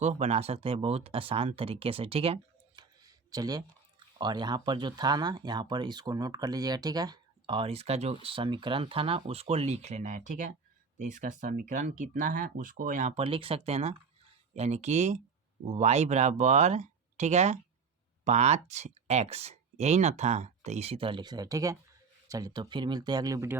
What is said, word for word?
को बना सकते हैं बहुत आसान तरीके से, ठीक है। चलिए, और यहाँ पर जो था ना, यहाँ पर इसको नोट कर लीजिएगा, ठीक है। और इसका जो समीकरण था ना उसको लिख लेना है, ठीक है। तो इसका समीकरण कितना है उसको यहाँ पर लिख सकते हैं ना, यानी कि y बराबर, ठीक है, पाँच एक्स, यही ना था। तो इसी तरह लिख सकते हैं, ठीक है। चलिए, तो फिर मिलते हैं अगली वीडियो।